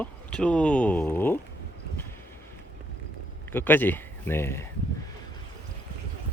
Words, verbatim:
쭉 끝까지. 네.